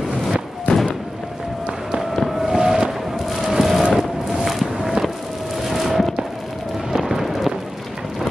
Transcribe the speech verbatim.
(no speech)